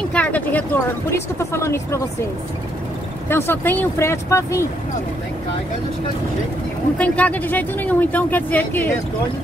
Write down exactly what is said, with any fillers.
Tem carga de retorno, por isso que eu tô falando isso pra vocês. Então só tem o frete pra vir. Não, não tem carga, não tem jeito nenhum. Não tem carga de jeito nenhum, então quer dizer que...